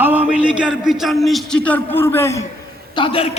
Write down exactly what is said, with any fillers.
আওয়ামী লীগের বিচার নিশ্চিতের পূর্বে তাদের